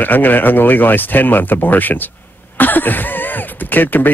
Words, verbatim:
I'm going to I'm going to legalize ten-month abortions. The kid can be